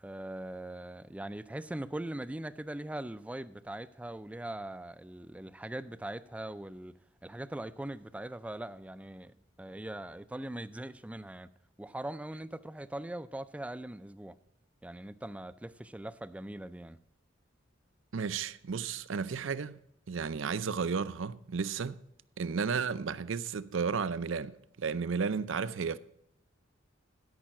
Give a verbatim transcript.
آه، يعني تحس ان كل مدينة كده ليها الفايب بتاعتها وليها ال- الحاجات بتاعتها والحاجات الايكونيك بتاعتها. فلا يعني آه، هي ايطاليا ما يتزهقش منها يعني. وحرام قوي ان انت تروح ايطاليا وتقعد فيها اقل من اسبوع، يعني ان انت ما تلفش اللفة الجميلة دي يعني. ماشي، بص انا في حاجه يعني عايز اغيرها لسه، ان انا بحجز الطياره على ميلان، لان ميلان انت عارف هي